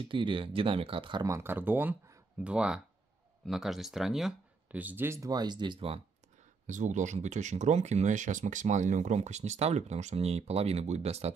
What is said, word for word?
четыре динамика от Harman Kardon, два на каждой стороне, то есть здесь два и здесь два. Звук должен быть очень громким, но я сейчас максимальную громкость не ставлю, потому что мне и половины будет достаточно.